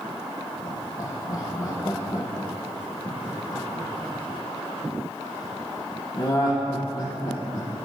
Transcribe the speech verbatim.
Ya.